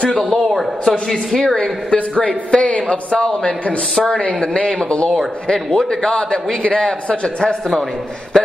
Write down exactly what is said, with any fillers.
to the Lord. So she's hearing this great fame of Solomon concerning the name of the Lord. And would to God that we could have such a testimony, that